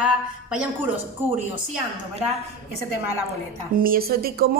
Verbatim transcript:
vayan curioseando, ¿verdad? Ese tema de la boleta. Mi eso de cómo